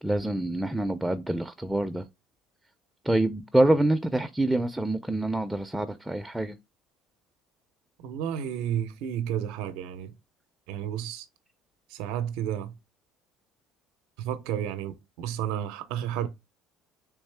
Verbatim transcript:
لازم ان احنا نبقى قد الاختبار ده. طيب جرب ان انت تحكي لي مثلا، ممكن ان انا اقدر اساعدك في اي حاجة. والله في كذا حاجة يعني. يعني بص، ساعات كده بفكر. يعني بص، أنا آخر حاجة